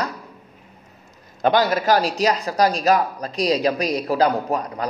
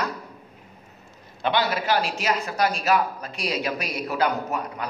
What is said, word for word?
Abang mereka ni tiah serta ngiga laki jampi eko damu puak